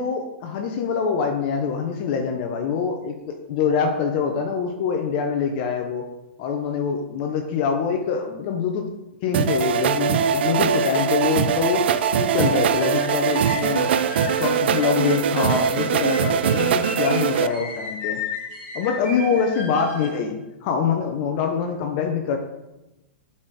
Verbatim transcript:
हनी सिंह वाला वो वाइब नहीं आया। तो हनी सिंह लेजेंड है भाई, वो एक जो रैप कल्चर होता है ना उसको इंडिया में लेके आए वो, और उन्होंने वो मतलब किया, वो एक मतलब ब्लूटूथ किंग थे ब्लूटूथ के टाइम पे, वो चल रहे थे बट अभी वो वैसी बात नहीं रही। हाँ उन्होंने नो डाउट उन्होंने कमबैक भी कर